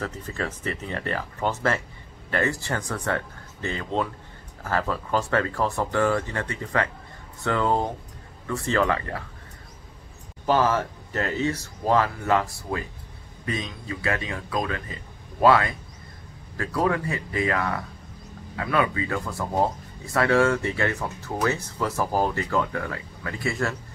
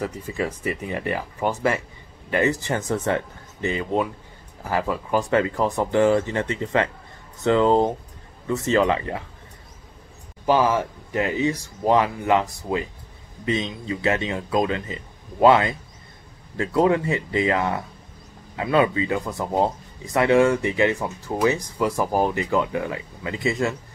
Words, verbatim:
certificate stating that they are crossback, there is chances that they won't have a crossback because of the genetic defect. So do see your luck, yeah. But there is one last way, being you getting a golden head. Why? The golden head, they are, I'm not a breeder first of all. It's either they get it from two ways. First of all, they got the like medication,